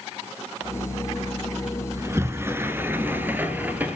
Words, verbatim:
(no speech)